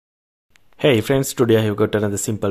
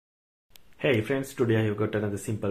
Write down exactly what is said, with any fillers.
Hey friends, today I have got another simple